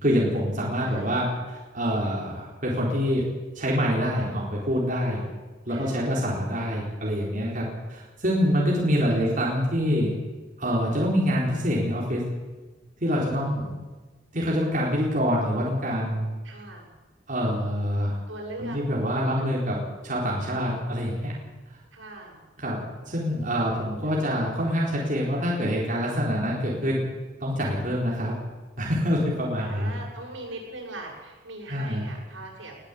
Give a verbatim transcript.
คืออย่างผมสามารถแบบว่าเอ่อเป็นคนที่ใช้ไมค์ได้ออกไปพูดได้แล้วก็ใช้ภาษาได้อะไรอย่างเงี้ยนะครับซึ่งมันก็จะมีหลายๆครั้งที่เอ่อจะต้องมีงานพิเศษในออฟฟิศที่เราจะต้องที่เขาจะต้องการพิธีกรหรือว่าต้องการค่ะเอ่อตัวเลือกคนที่แบบว่ารับมือกับชาวต่างชาติอะไรอย่างเงี้ยค่ะครับซึ่งเอ่อผมก็จะค่อนข้างชัดเจนว่าถ้าเกิดเหตุการณ์ลักษณะนั้นเกิดขึ้นต้องจ่ายเพิ่มนะครับอะไรประมาณอานี้ต้องมีนิดหนึ่งแหละมีให้อาค่ะค่าเสีย